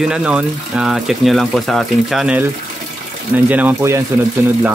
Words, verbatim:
Yun anon, uh, check nyo lang po sa ating channel. Nandiyan naman po yan, sunod-sunod lang.